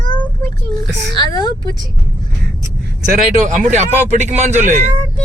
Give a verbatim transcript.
அதோ பூச்சி. சரி ரைட்டு. அம்முட்டி அப்பாவை பிடிக்குமான்னு சொல்லு.